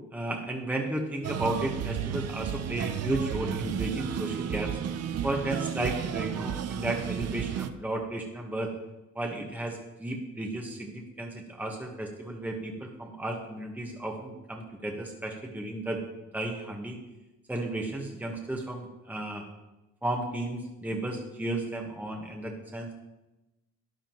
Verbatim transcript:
Uh, and when you think about it, festivals also play a huge role in bridging social gaps. For instance, like uh, you know, in that celebration of Lord Krishna birth, while it has deep religious significance, it's also a festival where people from all communities often come together, especially during the Dai Handi celebrations. Youngsters from uh, form teams, neighbors cheers them on, and that sense